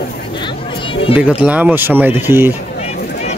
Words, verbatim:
विगत लामो समयदेखि